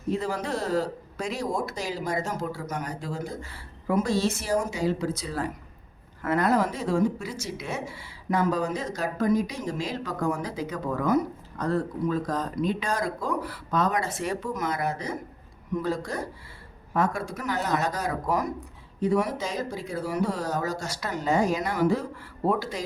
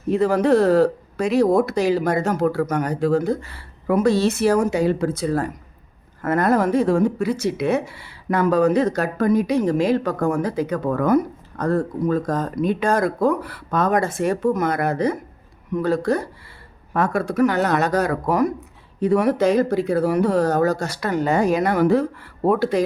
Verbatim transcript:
இது வந்து பெரிய ஓட்டு தையல் மாதிரி தான் போட்டிருப்பாங்க. இது வந்து ரொம்ப ஈஸியாகவும் தையல் பிரிச்சிடலாம். அதனால் வந்து இது வந்து பிரிச்சுட்டு நம்ம வந்து இது கட் பண்ணிவிட்டு இங்கே மேல் பக்கம் வந்து தைக்க போகிறோம். அது உங்களுக்கு நீட்டாக இருக்கும், பாவாடை ஷேப்பும் மாறாது, உங்களுக்கு பார்க்குறதுக்கு நல்லா அழகாக இருக்கும். இது வந்து தையல் பிரிக்கிறது வந்து அவ்வளோ கஷ்டம் இல்லை, ஏன்னா வந்து ஓட்டு தையல்